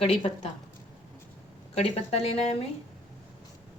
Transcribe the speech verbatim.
कड़ी पत्ता, कड़ी पत्ता लेना है हमें।